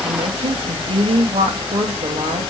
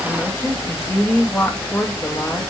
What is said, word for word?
And listen and really walk towards the light.